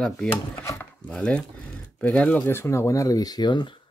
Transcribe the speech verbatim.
bien, ¿vale? Pegar lo que es una buena revisión